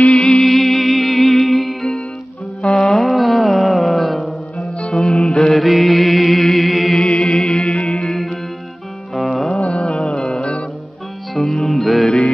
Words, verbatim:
सुंदरी आ सुंदरी।